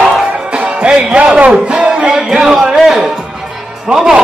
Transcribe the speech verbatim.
Hey, yo! Hey, yo! Vamos!